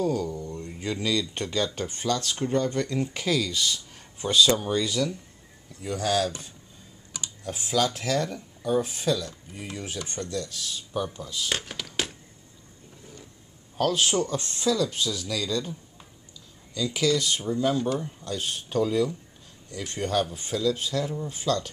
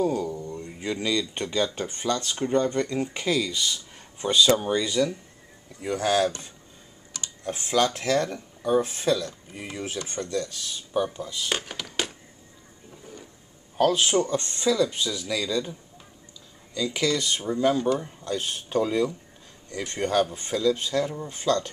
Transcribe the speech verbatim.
Oh, you need to get a flat screwdriver in case for some reason you have a flat head or a fillet. You use it for this purpose. Also, a Phillips is needed in case, remember, I told you, if you have a Phillips head or a flat